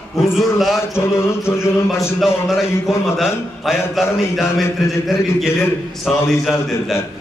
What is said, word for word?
huzurla çoluğunun çocuğunun başında onlara yük olmadan hayatlarını idame ettirecekleri bir gelir sağlayacağız dediler.